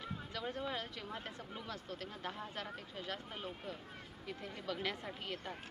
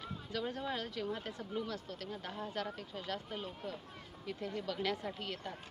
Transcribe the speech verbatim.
जवळजवळ जेव्हा त्याचा ब्लूम असतो तेव्हा दहा हजारापेक्षा जास्त लोक इथे हे बघण्यासाठी येतात